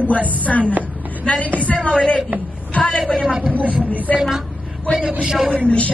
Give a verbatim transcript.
Kwa sana. Na nikisema weledi, pale kwenye mapungufu nilisema, kwenye kushauri nilishauri.